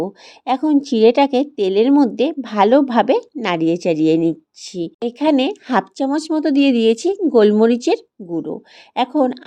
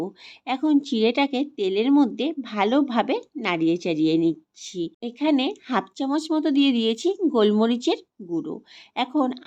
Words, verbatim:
এখন চিড়েটাকে তেলের মধ্যে ভালোভাবে নাড়িয়ে চাড়িয়ে নিচ্ছি। এখানে হাফ চামচ মতো দিয়ে দিয়েছি গোলমরিচের গুঁড়ো। এখন